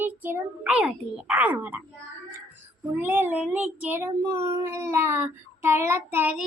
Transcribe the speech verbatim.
നിൽക്കണം അയോട്ടില്ലേ ആണ് ഇവിടെ ഉള്ളിൽ നിൽക്കണമോ അല്ല തള്ളത്തരി